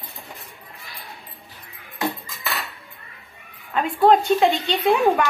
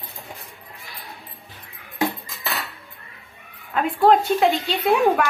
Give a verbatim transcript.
अब इसको अच्छी तरीके से हम उबाल